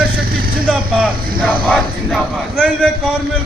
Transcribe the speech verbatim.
శక్తి జిందాబాద్ జిందాబాద్ జిందాబాద్ railway కార్మికుల